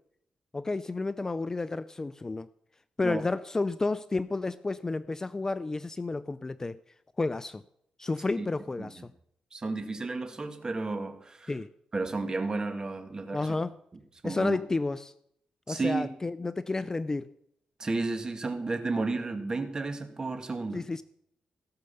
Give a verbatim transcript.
Ok, simplemente me aburrí del Dark Souls uno. Pero el No. Dark Souls dos tiempo después, me lo empecé a jugar y ese sí me lo completé. Juegazo. Sufrí, Sí, pero juegazo. son difíciles los Souls, pero, Sí. pero son bien buenos los, los Dark Souls. Ajá. Son Son buenos. adictivos. O sea, Sí, que no te quieres rendir. sí, sí, sí, son desde morir veinte veces por Sí, segundo. sí.